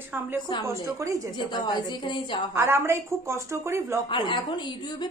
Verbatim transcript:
সামলে খুব কষ্ট করেই যেতে হয়, যেখানেই যাওয়া হয়। আর আমরা এই খুব কষ্ট করেই ব্লগ করি। আর এখন ইউটিউবে